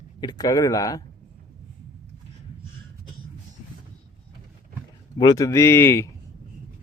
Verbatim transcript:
it कगलिಲ್ಲ ಬೀಳ್ತಿದ್ದಿ